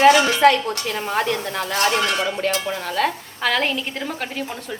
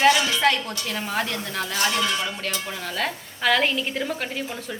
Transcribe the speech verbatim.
வேறு மிஸ் ஆகி போச்சு நம்ம ஆதி வந்தனால ஆதி வந்து உடம்பு முடியாமல் போனனால. அதனால் இன்றைக்கி திரும்ப கண்டினியூ பண்ண சொல்லிட்டு